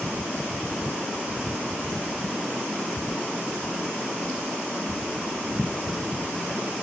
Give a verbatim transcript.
(no speech)